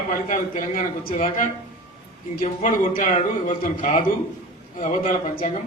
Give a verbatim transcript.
ఫలితాలు తెలంగాణకు వచ్చేదాకా ఇంకెవ్వడు కొట్లాడాడు, ఎవరితో కాదు. అది అవతార పంచాంగం.